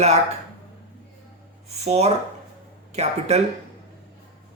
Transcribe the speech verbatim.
lakh for capital